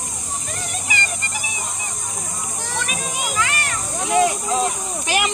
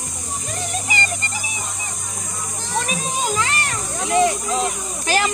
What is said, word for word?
Kaya